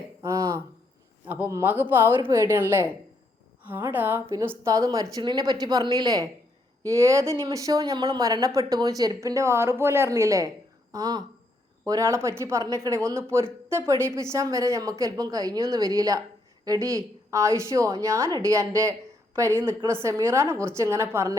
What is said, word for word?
ആ അപ്പോൾ ഉമ്മാക്ക് ഇപ്പോൾ ആ ഒരു പേടിയാണല്ലേ? ആടാ, പിന്നെ ഉസ്താദ് മരിച്ചിട്ടിനെ പറ്റി പറഞ്ഞില്ലേ? ഏത് നിമിഷവും നമ്മൾ മരണപ്പെട്ടു പോയി, ചെരുപ്പിൻ്റെ വാറ് പോലെ അറിഞ്ഞില്ലേ? ആ, ഒരാളെ പറ്റി പറഞ്ഞേക്കണേ ഒന്ന് പൊരുത്തപ്പെടിപ്പിച്ചാൽ വരെ നമുക്ക് ചിലപ്പം കഴിഞ്ഞൊന്നും വരില്ല. എടി ആയിഷോ, ഞാനെടി എൻ്റെ പെരിയിൽ നിൽക്കുന്ന സെമീറാനെ കുറിച്ച് ഇങ്ങനെ പറഞ്ഞു